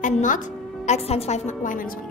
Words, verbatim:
and not x times five y minus one.